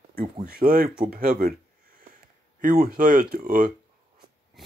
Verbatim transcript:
if we sang from heaven, he would say it to us,